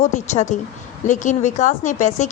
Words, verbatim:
बहुत इच्छा थी, लेकिन विकास ने पैसे